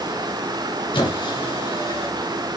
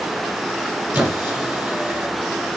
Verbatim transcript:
(no speech)